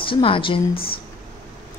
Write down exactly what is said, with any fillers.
margins.